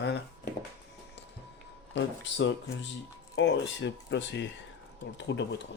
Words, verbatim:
Voilà. Hop, ça, comme je dis, on va essayer de placer dans le trou de la boîte.